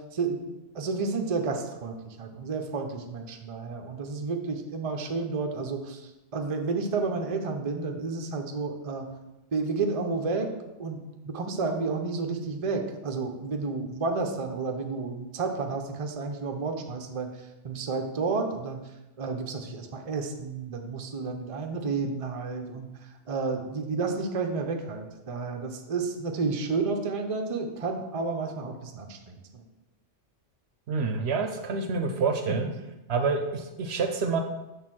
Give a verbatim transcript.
Also wir sind sehr gastfreundlich halt und sehr freundliche Menschen daher. Und das ist wirklich immer schön dort. Also wenn, wenn ich da bei meinen Eltern bin, dann ist es halt so, äh, wir, wir gehen irgendwo weg und bekommst da irgendwie auch nicht so richtig weg. Also wenn du woanders dann oder wenn du einen Zeitplan hast, den kannst du eigentlich über Bord schmeißen, weil dann bist du halt dort und dann äh, gibt es natürlich erstmal Essen, dann musst du dann mit einem reden halt und äh, die, die lassen dich gar nicht mehr weg halt. Daher, das ist natürlich schön auf der einen Seite, kann aber manchmal auch ein bisschen anstrengend sein. Hm, ja, das kann ich mir gut vorstellen. Aber ich, ich schätze mal,